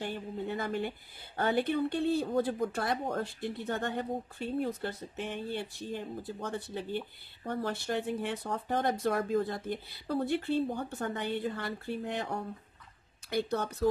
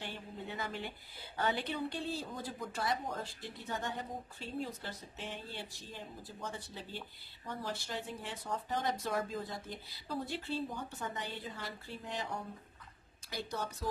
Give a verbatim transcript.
सकते हैं, वो मिले ना मिले, आ, लेकिन उनके लिए वो जो ड्राई जिनकी ज़्यादा है वो क्रीम यूज़ कर सकते हैं। ये अच्छी है, मुझे बहुत अच्छी लगी है, बहुत मॉइस्चराइजिंग है, सॉफ्ट है और एब्जॉर्ब भी हो जाती है। पर मुझे क्रीम बहुत पसंद आई है, जो हैंड क्रीम है। और एक तो आप इसको